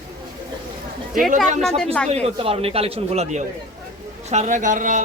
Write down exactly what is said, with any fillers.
যেটা আপনাদের লাগবে করতে পারবেন এই কালেকশনগুলো দিয়েও। সাররা গাররা